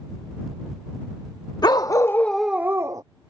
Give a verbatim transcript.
(no speech)